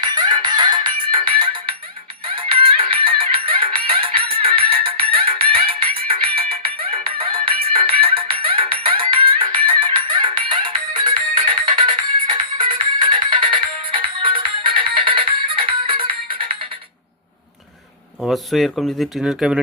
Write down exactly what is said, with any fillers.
অবশ্যই এরকম যদি টিনের ক্যাবিনেট